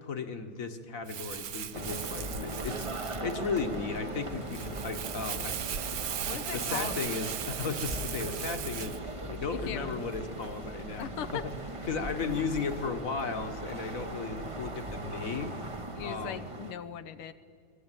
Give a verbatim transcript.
put it in this category. It's it's really neat. I think we could, like um, I, the sad called? thing is I was just saying the sad thing is I don't you remember can't. what it's called right now because I've been using it for a while and I don't really look at the name. You just um, like know what it is.